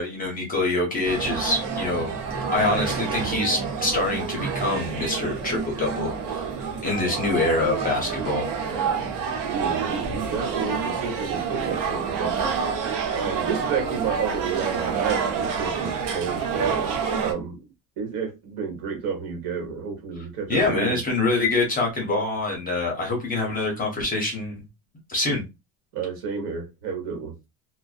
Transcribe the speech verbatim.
You know, Nikola Jokic is, you know, I honestly think he's starting to become Mister Triple-Double in this new era of basketball. Um, it's been great talking to you, Gavin. Hopefully we catch Yeah, man, it's been really good talking ball, and uh, I hope we can have another conversation soon. All right, same here. Have a good one.